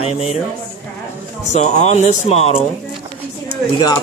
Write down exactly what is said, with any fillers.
diameter. So on this model, we got